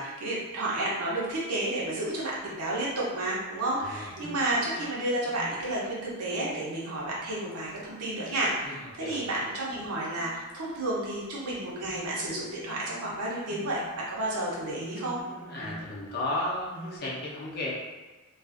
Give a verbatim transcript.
Cái điện thoại á, nó được thiết kế để mà giữ cho bạn tỉnh táo liên tục mà, đúng không? Nhưng Ừm. mà trước khi mà đưa ra cho bạn những cái lời khuyên thực tế ấy, để mình hỏi bạn thêm một vài cái thông tin nữa nha. Ừm, Thế thì bạn cho mình hỏi là thông thường thì trung bình một ngày bạn sử dụng điện thoại trong khoảng bao nhiêu tiếng vậy? Bạn có bao giờ thử để ý không? À, thì mình có xem cái thống kê